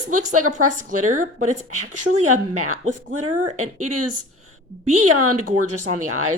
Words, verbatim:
looks like a pressed glitter, but it's actually a matte with glitter, and it is beyond gorgeous on the eyes.